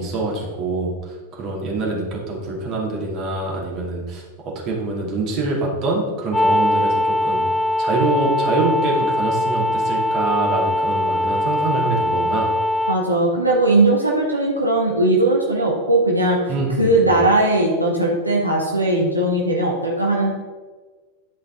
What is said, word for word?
있어가지고 그런 옛날에 느꼈던 불편함들이나 아니면은 어떻게 보면은 눈치를 봤던 그런 경험들에서 조금 자유로, 자유롭게 그렇게 다녔으면 어땠을까라는 그런 막연한 상상을 하게 된 거구나. 맞아. 근데 뭐 인종차별적인 그런 의도는 전혀 없고 그냥 그 음, 나라에 있던 절대 다수의 인종이 되면 어떨까 하는